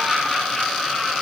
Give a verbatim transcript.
(no speech)